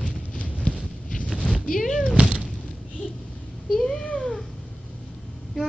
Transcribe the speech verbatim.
Yeah. Yeah.